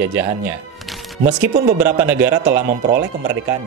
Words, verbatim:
jajahannya. Meskipun beberapa negara telah memperoleh kemerdekaan